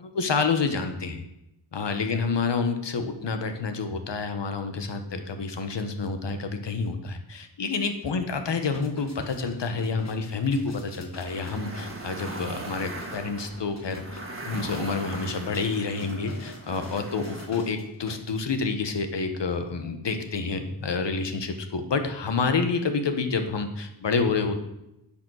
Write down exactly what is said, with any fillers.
उनको सालों से जानते हैं। अ, लेकिन हमारा उनसे उठना-बैठना जो होता है, हमारा उनके साथ कभी फंक्शंस में होता है, कभी कहीं होता है। लेकिन एक पॉइंट आता है जब हमको पता चलता है या हमारी फैमिली को पता चलता है या हम अ, जब अ, हमारे पेरेंट्स तो ख़ैर हमसे उम्र में हमेशा बड़े ही रहेंगे अ, और तो वो एक दूस दूसरी तरीके से एक उम, देखते हैं अ, रिलेशनशिप्स को। बट हमारे लिए कभी-कभी जब हम बड़े हो रहे हो